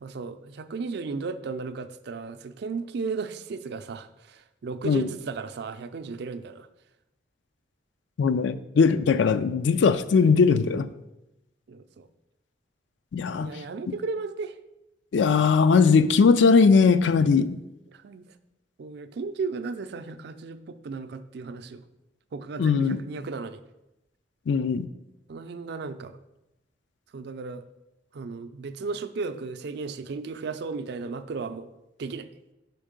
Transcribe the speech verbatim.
まあ、そう、ひゃくにじゅうにんどうやってなるかっつったら、それ研究の施設がさ、ろくじゅうずつだからさ、ひゃくにじゅう出るんだよな。もうね、出る。だから、実は普通に出るんだよな。うんそういやー、いや、やめてくれ、マジで。いやー、マジで気持ち悪いね、かなり。はいいや研究がなぜさ、ひゃくはちじゅうポップなのかっていう話を。他が全部ひゃく、うん、にひゃくなのに。うん、この辺がなんか、そうだから、あの別の食欲制限して研究増やそうみたいなマクロはもうできない。